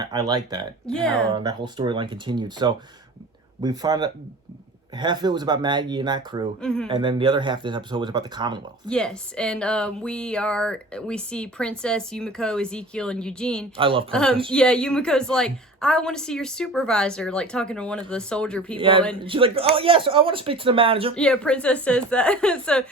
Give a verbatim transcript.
I like that. Yeah. How, uh, that whole storyline continued. So we found out half of it was about Maggie and that crew, mm-hmm. and then the other half of this episode was about the Commonwealth. Yes, and um, we are we see Princess, Yumiko, Ezekiel, and Eugene. I love Princess. Um, yeah, Yumiko's like, I want to see your supervisor, like talking to one of the soldier people. Yeah, and she's like, oh yes, I want to speak to the manager. Yeah, Princess says that. So